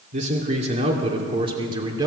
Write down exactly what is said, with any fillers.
This increase in output, of course, means a reduction